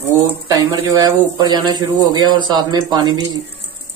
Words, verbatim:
वो टाइमर जो है वो ऊपर जाना शुरू हो गया और साथ में पानी भी